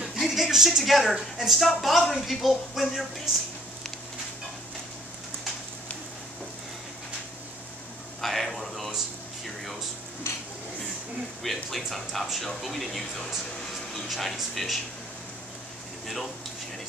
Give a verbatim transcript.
You need to get your shit together and stop bothering people when they're busy. I had one of those curios. We had plates on the top shelf, but we didn't use those. These blue Chinese fish. In the middle, she had these